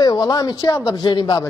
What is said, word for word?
وەڵامی چیان دەبژێرین بابەت